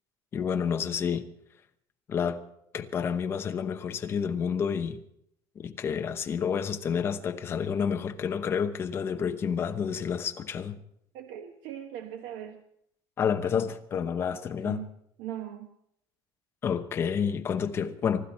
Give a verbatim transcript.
Y bueno, no sé si la que para mí va a ser la mejor serie del mundo y, y que así lo voy a sostener hasta que salga una mejor que no creo, que es la de Breaking Bad, no sé si la has escuchado. Ok, sí, la empecé a ver. Ah, la empezaste, pero no la has terminado. No. Ok, ¿y cuánto tiempo? Bueno,